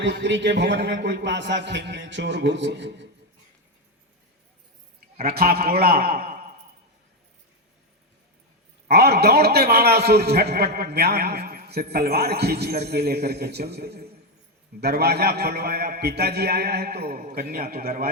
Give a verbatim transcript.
पुत्री के भवन में कोई पासा खेलने चोर घुसे, रखा कोड़ा और दौड़ते बाणासुर झटपट म्यान से तलवार खींच करके लेकर के चल गए। दरवाजा खुलवाया, पिताजी आया है तो कन्या तो दरवाजा